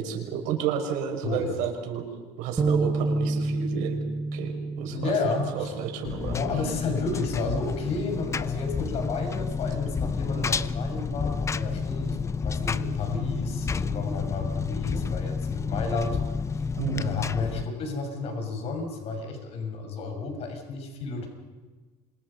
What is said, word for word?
Und du hast ja sogar gesagt, du, du hast in Europa noch nicht so viel gesehen. Okay, das war ja, zwar vielleicht schon, aber... Ja, aber es ist halt wirklich so. Also okay, also jetzt mittlerweile, vor allem jetzt nachdem man in Australien war, ja schon, weiß nicht, in Paris, war man halt mal in Paris oder jetzt in Mailand, da hat man ja schon ein bisschen was gesehen, aber so sonst war ich echt in so Europa echt nicht viel und